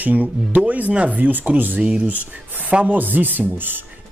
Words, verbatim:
tinham dois navios cruzeiros famosíssimos